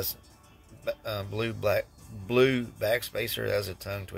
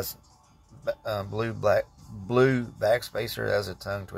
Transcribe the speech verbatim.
Uh, blue black blue backspacer as a tongue twister.